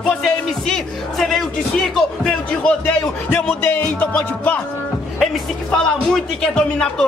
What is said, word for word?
Você é M C, você veio de circo, veio de rodeio e eu mudei, então pode pá. M C que fala muito e quer dominar todo.